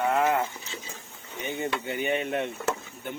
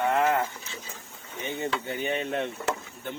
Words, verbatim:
Ah, ini juga gaya lah.